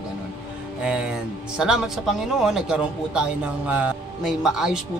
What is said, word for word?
Ganun. And salamat sa Panginoon, nagkaroon po tayo ng uh, may maayos po